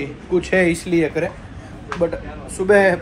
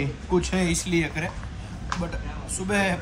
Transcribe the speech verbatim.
कुछ है इसलिए करे, बट सुबह